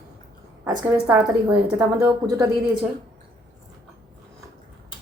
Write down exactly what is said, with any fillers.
আজকে বেশ তাড়াতাড়ি হয়ে গেছে, তার মধ্যে ও পুজোটা দিয়ে দিয়েছে।